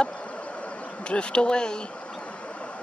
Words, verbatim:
Drift away.